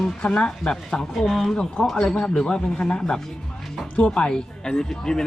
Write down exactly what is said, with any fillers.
คณะแบบสังคมสงเคราะห์อะไรไหมครับหรือว่าเป็นคณะแบบทั่วไปอันนี้พี่